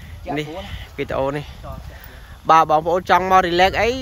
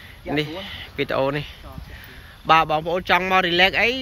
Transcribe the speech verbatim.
đi video này bà bảo bộ trong mau relax ấy